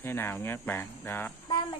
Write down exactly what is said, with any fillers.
thế nào nha các bạn. Đó. Ba mình